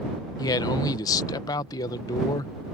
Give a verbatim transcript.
He had only to step out the other door